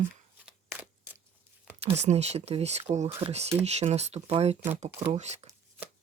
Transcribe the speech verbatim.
знищити військових Росії, що наступають на Покровськ.